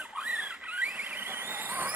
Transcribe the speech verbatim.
(no speech)